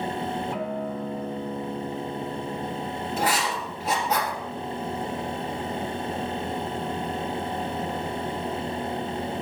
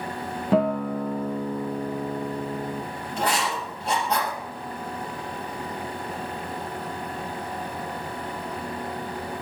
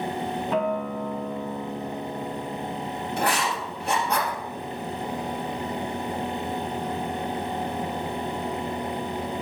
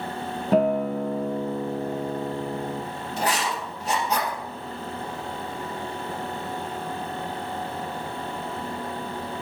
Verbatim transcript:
(no speech)